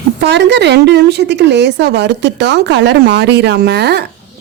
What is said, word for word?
பாருங்க, ரெண்டு நிமிஷத்துக்கு லேசாக வறுத்துட்டோம், கலர் மாறிடாம.